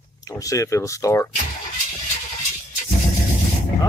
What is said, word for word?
We'll see if it'll start.